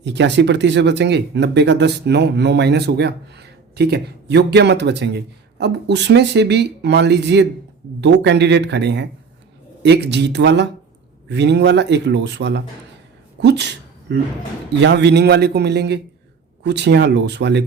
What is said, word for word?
इक्यासी प्रतिशत बचेंगे, नब्बे का दस नौ, नौ माइनस हो गया, ठीक है। योग्य मत बचेंगे। अब उसमें से भी मान लीजिए दो कैंडिडेट खड़े हैं, एक जीत वाला विनिंग वाला, एक लॉस वाला। कुछ यहाँ विनिंग वाले को मिलेंगे, कुछ यहाँ लॉस वाले को